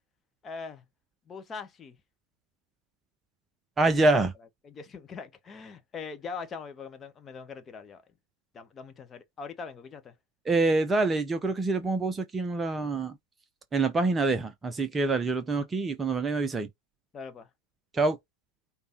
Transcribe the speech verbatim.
Eh, Busashi. Ah, ya. Yo soy un crack. Eh, ya va, chamo, porque me tengo, me tengo que retirar. Ya va. Dame, dame un chance. Ahorita vengo, ¿escuchaste? Eh, dale, yo creo que si le pongo pausa aquí en la, en la página, deja. Así que dale, yo lo tengo aquí y cuando venga me avisa ahí. Dale, pues. Chao.